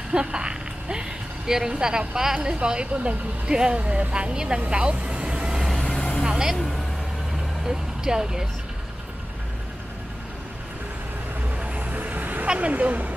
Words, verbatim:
Durung sarapan wis pokoke iku ndang budal, tangi ndang taup. Kalen terus budal, guys. Kan mendung.